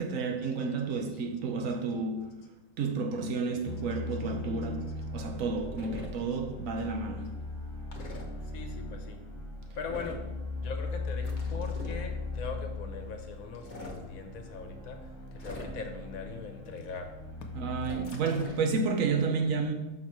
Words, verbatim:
tener en cuenta tu estilo, o sea, tu, tus proporciones, tu cuerpo, tu altura, o sea, todo, como que todo va de la mano. Sí, sí, pues sí. Pero bueno, yo creo que te dejo porque tengo que ponerme a hacer unos pendientes ahorita que tengo que terminar y entregar. Ay, bueno, pues sí, porque yo también ya